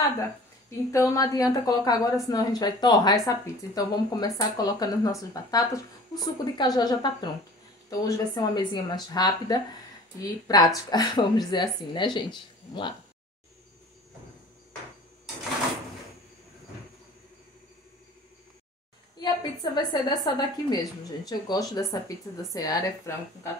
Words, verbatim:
Então não adianta colocar agora, senão a gente vai torrar essa pizza. Então vamos começar colocando as nossas batatas. O suco de caju já tá pronto. Então hoje vai ser uma mesinha mais rápida e prática, vamos dizer assim, né, gente? Vamos lá. E a pizza vai ser dessa daqui mesmo, gente. Eu gosto dessa pizza da Seara, é frango com catupiry.